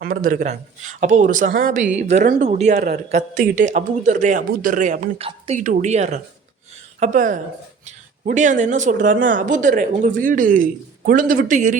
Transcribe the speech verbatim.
அமர்ந்திருக்கிறாங்க. அப்போது ஒரு சஹாபி விரண்டு ஒடியாடுறாரு, கத்திக்கிட்டே அபூதர்ரே அபூதர்ரே அப்படின்னு கத்திக்கிட்டு ஒடியாடுறாரு. அப்போ ஒடியாந்து என்ன சொல்கிறாருன்னா, அபூதர்ரே உங்கள் வீடு கொழுந்து விட்டு எரி